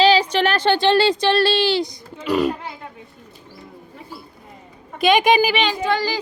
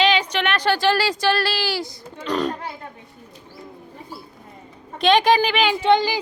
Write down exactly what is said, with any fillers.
চলে আসো চল্লিশ চল্লিশ কে কে নিবেন চল্লিশ